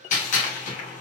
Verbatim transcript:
(no speech)